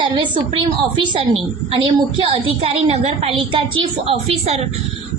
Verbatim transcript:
સર્વે supreme ઓફિસરની અને મુખ્ય અધિકારી નગરપાલિકા ચીફ ઓફિસર